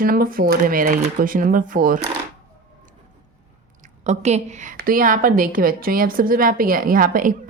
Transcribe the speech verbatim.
Number four है मेरा ये question number four. Okay okay, तो यहाँ पर देखिए बच्चों, यहाँ सबसे यहाँ पे यहाँ पे एक